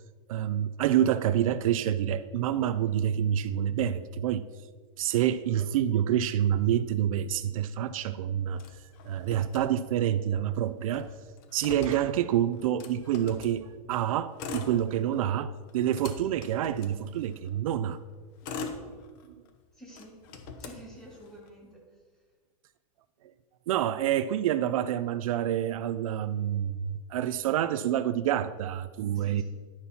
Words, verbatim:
ehm, aiuta a capire, a crescere, a dire mamma vuol dire che mi ci vuole bene, perché poi se il figlio cresce in un ambiente dove si interfaccia con eh, realtà differenti dalla propria, si rende anche conto di quello che ha, di quello che non ha, delle fortune che ha e delle fortune che non ha. Sì, sì, sì, sì, sì, assolutamente. No, e quindi andavate a mangiare al, um, al ristorante sul lago di Garda, tu e...